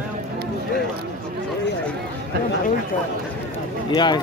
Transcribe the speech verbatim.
Yeah.